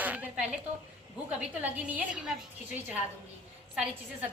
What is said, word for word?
थोड़ी देर पहले, तो भूख अभी तो लगी नहीं है, लेकिन मैं खिचड़ी चढ़ा दूंगी। सारी चीज़ें